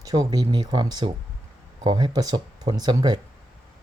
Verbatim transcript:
โชคดีมีความสุขขอให้ประสบผลสำเร็จ